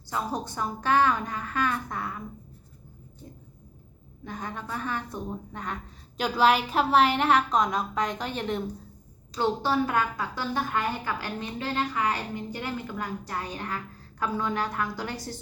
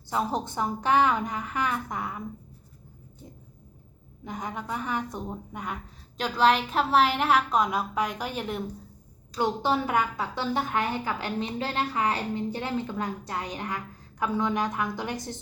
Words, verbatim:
สองหกสองเก้านะคะห้าสามนะคะแล้วก็ห้าศูนย์นะคะจดไว้แคปไว้นะคะก่อนออกไปก็อย่าลืมปลูกต้นรักปักต้นตะไคร้ให้กับแอดมินด้วยนะคะแอดมินจะได้มีกำลังใจนะคะคำนวณแนวทางตัวเลข